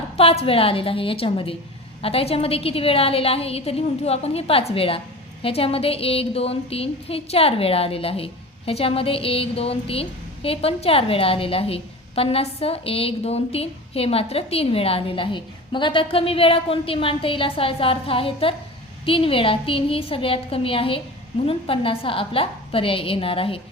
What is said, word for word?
पाच वेळा आलेला आहे याच्यामध्ये. आता याच्यामध्ये किती वेळा आलेला आहे इथं लिहून ठेवू आपण हे पाच वेळा. ह्याच्यामध्ये एक दोन तीन हे चार वेळा आलेलं आहे. ह्याच्यामध्ये एक दोन तीन हे पण चार वेळा आलेलं आहे. पन्नासचं एक दोन तीन हे मात्र तीन वेळा आलेलं आहे. मग आता कमी वेळा कोणती मांडता येईल असा याचा अर्थ आहे तर तीन वेळा. तीन ही सगळ्यात कमी आहे म्हणून पन्नास हा आपला पर्याय येणार आहे.